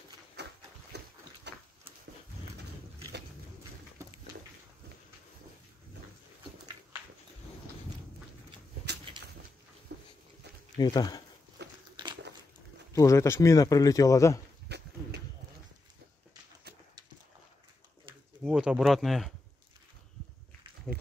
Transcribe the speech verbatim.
Это тоже эта шмина прилетела, да? Вот обратная.